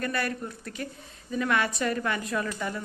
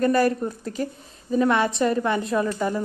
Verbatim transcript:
ഇതിൻ്റെ ഒരു കുർത്തിക്ക് ഇതിന് മാച്ചായ ഒരു പാൻറ് ഷോൾ ഇട്ടാലും